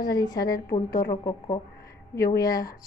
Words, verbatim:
realizar el punto rococó. Yo voy a